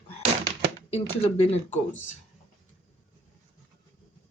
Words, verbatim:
Into the bin it goes.